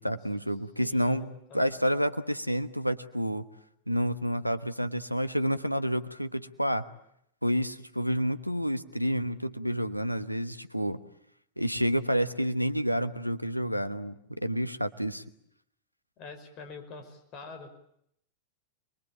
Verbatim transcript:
tá com o jogo, porque senão a história vai acontecendo, tu vai, tipo, não, não acaba prestando atenção, aí chega no final do jogo, tu fica, tipo, ah, foi isso, tipo, eu vejo muito streamer, muito youtuber jogando, às vezes, tipo, e chega, parece que eles nem ligaram pro jogo que eles jogaram, é meio chato isso. É, tipo, é meio cansado.